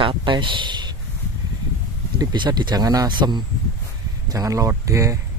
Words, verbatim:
kates. Ini bisa di jangan asem, jangan lodeh.